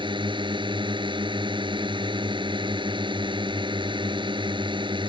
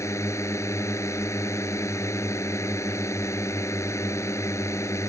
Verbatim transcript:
(no speech)